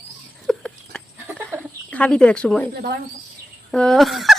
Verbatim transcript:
খাবি তো এক সময়।